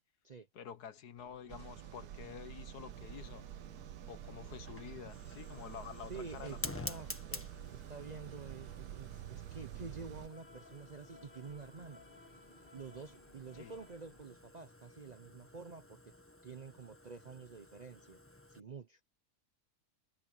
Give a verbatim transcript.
Sí, pero casi no, digamos, por qué hizo lo que hizo o cómo fue su vida, sí, como la, la otra sí, cara de la es moneda. como se está viendo, es, es, es- es que, que llevó a una persona a ser así y tiene una hermana. Los dos, y los dos Sí, fueron creados por los papás, casi de la misma forma, porque tienen como tres años de diferencia, si mucho.